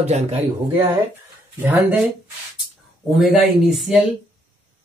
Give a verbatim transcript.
जानकारी हो गया है। ध्यान दें, ओमेगा इनिशियल